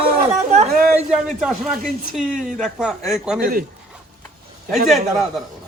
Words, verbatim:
এই যে আমি চশমা কিনছি দেখবা এই কমেডি এই যে দাঁড়া দাঁড়া